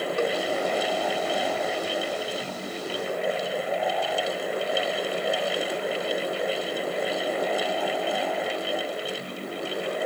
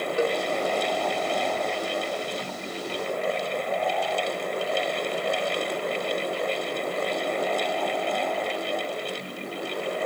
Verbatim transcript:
(no speech)